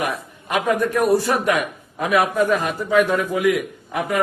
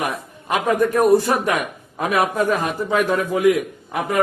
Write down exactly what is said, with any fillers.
আপনাদেরকে ঔষধ দেয়। আমি আপনাদের হাতে পায়ে ধরে বলি, আপনারা